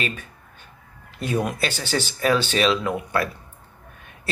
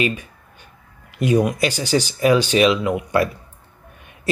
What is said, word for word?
yung S S S L C L Note five.